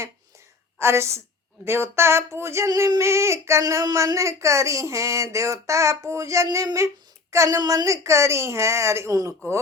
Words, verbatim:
अरे देवता पूजन में कन मन करी हैं, देवता पूजन में कन मन करी हैं, अरे उनको